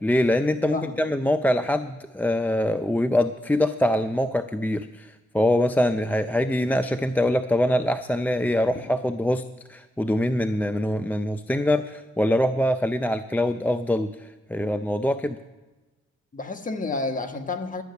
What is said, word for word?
ليه؟ لان انت ممكن فاهم. تعمل موقع لحد آه، ويبقى في ضغط على الموقع كبير. فهو مثلا هي- هيجي يناقشك انت، يقول لك طب انا الاحسن ليا ايه، اروح اخد هوست ودومين من من من هوستنجر، ولا اروح بقى خليني على الكلاود افضل؟ فيبقى الموضوع كده. بحس ان يعني عشان تعمل حاجه